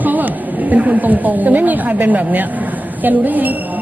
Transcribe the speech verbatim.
เขาแบบเป็นคนตรงๆจะไม่มีใครเป็นแบบเนี้ยแกรู้ได้ไง